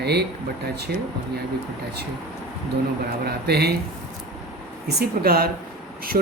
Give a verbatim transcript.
एक बटा छः और यहाँ भी बटा छः, दोनों बराबर आते हैं। इसी प्रकार